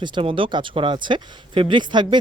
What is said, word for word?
পিসটার মধ্যেও কাজ করা আছে। ফেব্রিক্স থাকবে